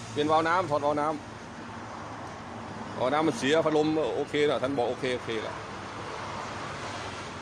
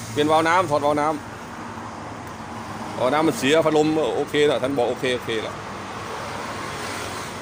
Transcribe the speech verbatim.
เปลี่ยนวาล์วน้ำถอดวาล์วน้ำวาล์วน้ำมันเสียพัดลมโอเคแล้วท่านบอกโอเคโอเคแล้ว